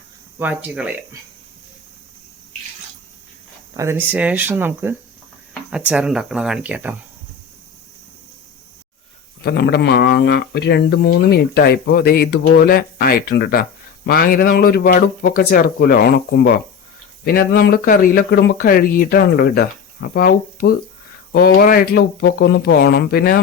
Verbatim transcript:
വാറ്റി കളയാം. അതിന് ശേഷം നമുക്ക് അച്ചാറുണ്ടാക്കണം കാണിക്കാം കേട്ടോ. അപ്പം നമ്മുടെ മാങ്ങ ഒരു രണ്ട് മൂന്ന് മിനിറ്റ് ആയപ്പോൾ അതേ ഇതുപോലെ ആയിട്ടുണ്ട് കേട്ടോ. മാങ്ങയിൽ നമ്മൾ ഒരുപാട് ഉപ്പൊക്കെ ചേർക്കുമല്ലോ ഉണക്കുമ്പോൾ. പിന്നെ അത് നമ്മൾ കറിയിലൊക്കെ ഇടുമ്പോൾ കഴുകിയിട്ടാണല്ലോ ഇടുക. അപ്പോൾ ആ ഉപ്പ് ഓവറായിട്ടുള്ള ഉപ്പൊക്കെ ഒന്ന് പോകണം. പിന്നെ